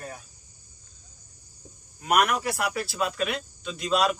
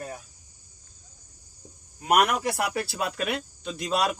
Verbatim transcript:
मानव के सापेक्ष बात करें तो दीवार